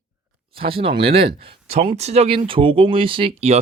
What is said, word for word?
사신왕래는 정치적인 조공의식이었습니다.